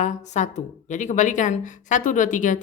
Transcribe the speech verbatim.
satu. Jadi kebalikan, satu, dua, tiga,